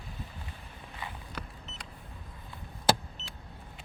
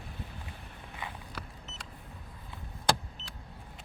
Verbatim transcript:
(no speech)